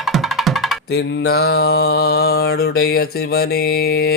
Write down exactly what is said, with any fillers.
தென்னாடுடைய சிவனே